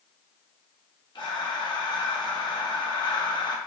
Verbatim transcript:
(no speech)